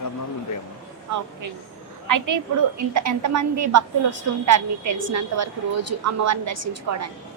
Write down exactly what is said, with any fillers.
Okay. అయితే ఇప్పుడు ఇంత ఎంతమంది భక్తులు వస్తుంటారు మీకు తెలిసినంత వరకు రోజు అమ్మవారిని దర్శించుకోవడానికి?